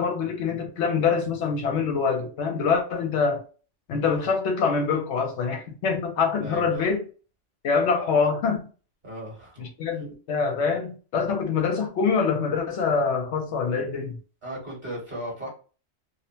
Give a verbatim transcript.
برضه ليك ان انت تلاقي مدرس مثلا مش عامل له الواجب، فاهم؟ دلوقتي انت انت بتخاف تطلع من بيتكم اصلا يعني حتى بره ايوه. البيت يقابلك حوار اه. مش كده بتاع، فاهم؟ انت اصلا كنت في مدرسه حكومي ولا في مدرسه خاصه ولا ايه الدنيا؟ انا كنت في